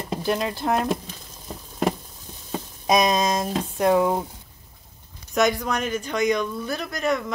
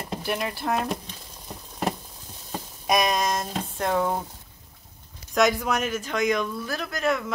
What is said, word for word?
dinner time. And so, so I just wanted to tell you a little bit of my